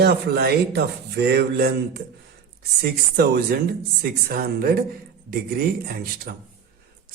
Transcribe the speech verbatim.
of light of wavelength six thousand six hundred degree angstrom.